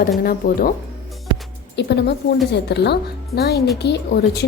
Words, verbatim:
வதங்கினா போதும். இப்போ நம்ம பூண்டு சேர்த்துடலாம். நான் இன்றைக்கி ஒரு சின்ன